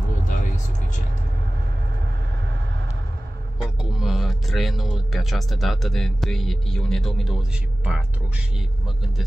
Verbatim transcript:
dare insuficient. Oricum, trenul pe această dată de întâi iunie două mii douăzeci și patru și mă gândesc